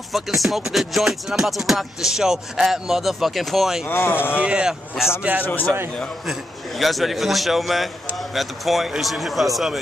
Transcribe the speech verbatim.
Fucking smoke the joints and I'm about to rock the show at motherfucking Point. Uh, yeah, what time is the show starting, yeah? You guys ready for the show, man? We're at the Point. Asian Hip Hop Summit.